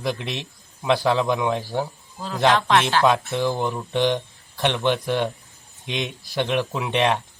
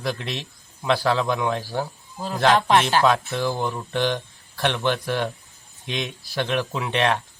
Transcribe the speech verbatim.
दगडी मसाला बनवायचं. जाती, पात, वरुट, खलबच हे सगळं कुंड्या